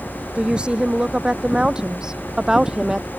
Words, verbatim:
Do you see him look up at the mountains, about him at